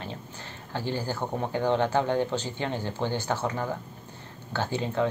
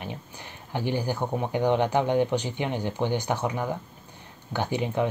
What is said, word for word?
Aquí les dejo cómo ha quedado la tabla de posiciones después de esta jornada. Gazir encabezado